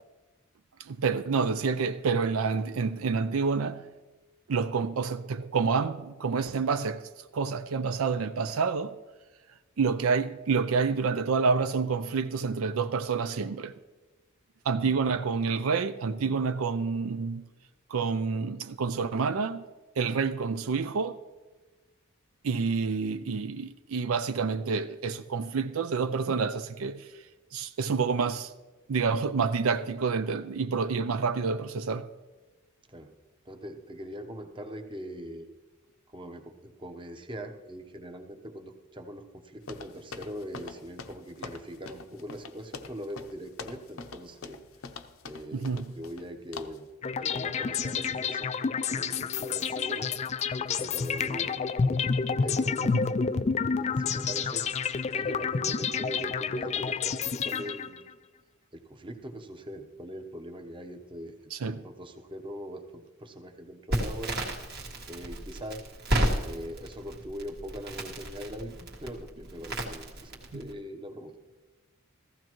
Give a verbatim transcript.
Pero, no, decía que, pero en, la, en, en Antígona, los, o sea, como, han, como es en base a cosas que han pasado en el pasado, lo que hay, lo que hay durante toda la obra son conflictos entre dos personas siempre. Antígona con el rey, Antígona con, con, con su hermana, el rey con su hijo, y, y, y básicamente esos conflictos de dos personas, así que es un poco más, digamos, más didáctico de, y, pro, y más rápido de procesar. Claro. No, te, te quería comentar de que, como me, como me decía, eh, generalmente cuando escuchamos los conflictos de terceros, eh, si bien como que clarifican un poco la situación, no lo vemos directamente, entonces eh, uh-huh. yo voy a que... El conflicto que sucede, cuál es el problema que hay entre sí. estos dos sujetos o estos dos personajes dentro de la obra, eh, quizás eh, eso contribuye un poco a la monotonía de la misma, pero también me parece eh, la propuesta.